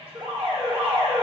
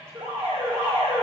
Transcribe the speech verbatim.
(no speech)